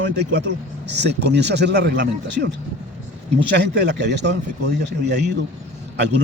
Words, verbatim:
noventa y cuatro se comienza a hacer la reglamentación y mucha gente de la que había estado en FECODE ya se había ido, algunos